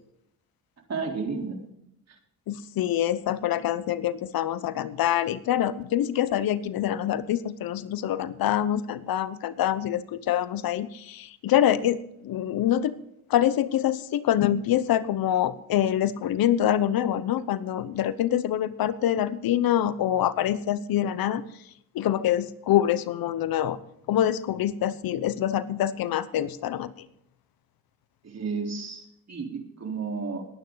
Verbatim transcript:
Ah, qué lindo. Sí, esa fue la canción que empezamos a cantar y claro, yo ni siquiera sabía quiénes eran los artistas, pero nosotros solo cantábamos, cantábamos, cantábamos y la escuchábamos ahí. Y claro, eh, ¿no te parece que es así cuando empieza como el descubrimiento de algo nuevo, ¿no? Cuando de repente se vuelve parte de la rutina o, o aparece así de la nada y como que descubres un mundo nuevo. ¿Cómo descubriste así es los artistas que más te gustaron a ti? Es, sí, como